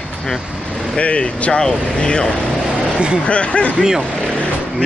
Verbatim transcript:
Ehi, ciao, mio. Mio.